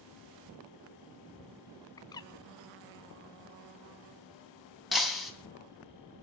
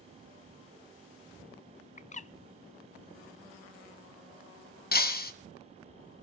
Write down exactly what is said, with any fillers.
(no speech)